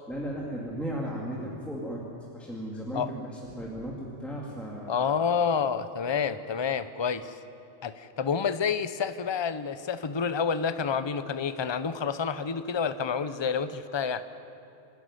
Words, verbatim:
لا لا لا كانت مبنيه على على النتن فوق الارض عشان زمان كان اه بيحصل فيضانات وبتاع ف اه تمام تمام كويس. حل- طب وهم ازاي السقف بقى، السقف الدور الاول ده كانوا عاملينه كان ايه؟ كان عندهم خرسانه وحديد وكده ولا كان معمول ازاي لو انت شفتها يعني؟